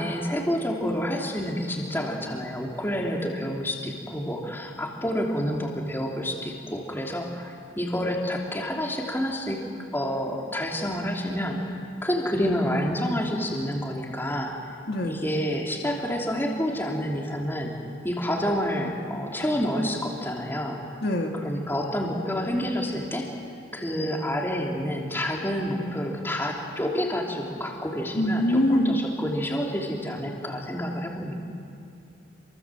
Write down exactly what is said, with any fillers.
세부적으로 할 수 있는 게 진짜 많잖아요. 우쿨렐레도 배워볼 수도 있고 뭐 악보를 보는 법을 배워볼 수도 있고, 그래서 이거를 이렇게 하나씩 하나씩 어 달성을 하시면 큰 그림을 완성하실 수 있는 거니까, 네. 이게 시작을 해서 해 보지 않는 이상은 이 과정을 어 채워 넣을 수가 없잖아요. 네. 그러니까 어떤 목표가 생기셨을 때 그 아래에 있는 작은 목표를 다 쪼개 가지고 갖고 계시면 쪼끔 더 음. 접근이 쉬워지시지 않을까 생각을 해 봅니다.